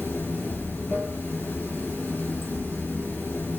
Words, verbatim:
(no speech)